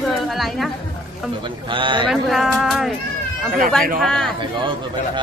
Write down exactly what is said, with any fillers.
อำเภออะไรนะอำเภอบ้านค่ายอำเภอบ้านค่าย